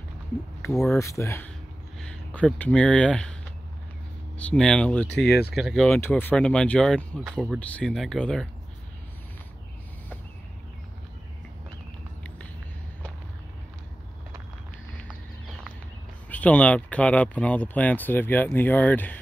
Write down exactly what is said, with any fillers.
dwarf, the Cryptomeria. So Nana Lutea is going to go into a friend of mine's yard. Look forward to seeing that go there. Still not caught up on all the plants that I've got in the yard.